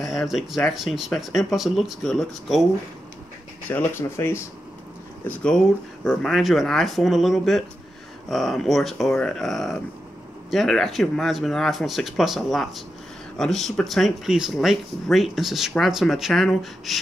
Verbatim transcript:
It has the exact same specs, and plus it looks good. Look, it's gold. See how it looks in the face? It's gold. It reminds you of an iPhone a little bit, um, or or um, yeah, it actually reminds me of an iPhone six Plus a lot. Uh, this is Super Tank. Please like, rate, and subscribe to my channel.